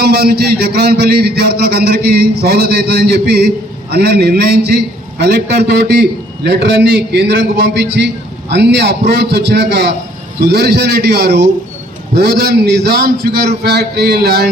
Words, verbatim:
నుంచి జక్రాన్పల్లి విద్యార్థులకు అందరికీ సౌలత్ అవుతుందని చెప్పి అన్న నిర్ణయించి కలెక్టర్ తోటి లెటర్ అన్ని కేంద్రంకు పంపించి అన్ని అప్రూవల్స్ వచ్చినాక సుదర్శన్ రెడ్డి గారు Bodhan Nizam sugar factory land